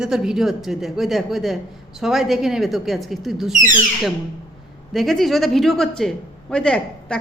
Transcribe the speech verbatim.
তোর ভিডিও হচ্ছে, দেখ ওই দেখ ওই দেখ সবাই দেখে নেবে তোকে আজকে তুই দুষ্টু করিস কেমন, দেখেছিস? ওই দেখ ভিডিও করছে, ওই দেখ।